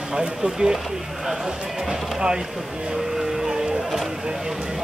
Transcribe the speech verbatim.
Ay, toque. Ay, toque.